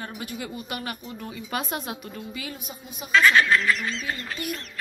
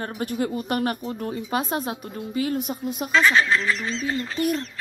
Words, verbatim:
Karba juga utang na ko dong impasa sa tudong bilo sak lusa ka sa kurundong bilo tir.